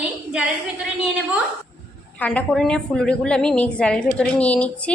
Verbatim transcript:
জারের ভেতরে নিয়ে নেব। ঠান্ডা করে নেওয়া ফুলুরিগুলো আমি মিক্স জারের ভেতরে নিয়ে নিচ্ছি।